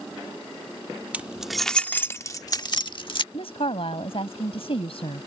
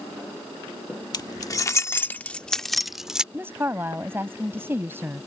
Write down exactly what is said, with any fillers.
Miss Carlyle is asking to see you, sir.